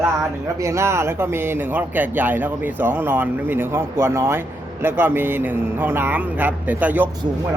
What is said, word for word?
ลาหนึ่งระเบียงหน้าแล้วก็มีหนึ่งห้องแขกใหญ่แล้วก็มีสองห้องนอนแล้วมีหนึ่งห้องครัวน้อยแล้วก็มีหนึ่งห้องน้ำครับแต่ถ้ายกสูง